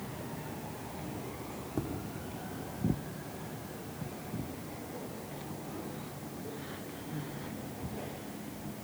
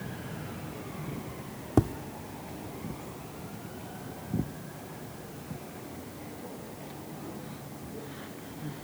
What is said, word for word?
(no speech)